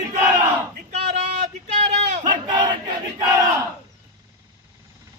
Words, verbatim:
ಧಿಕ್ಕಾರ ಧಿಕ್ಕಾರ ಧಿಕ್ಕಾರ ಸರ್ಕಾರಕ್ಕೆ ಧಿಕ್ಕಾರ.